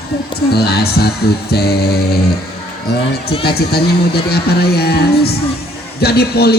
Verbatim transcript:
Kelas satu C. Oh, cita-citanya mau jadi apa Raya? Polisi. Jadi polisi.